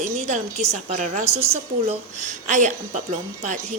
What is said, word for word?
Ini dalam Kisah Para Rasul sepuluh ayat empat puluh empat hingga